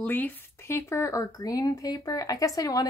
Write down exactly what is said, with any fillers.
leaf paper or green paper. I guess I want